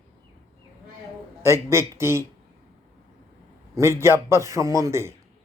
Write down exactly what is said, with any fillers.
এক ব্যক্তি মির্জা আব্বাস সম্বন্ধে